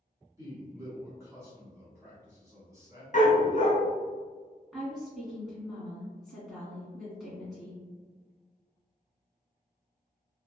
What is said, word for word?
being little accustomed the practices of the set. "I was speaking to Mamma," said Dolly, with dignity.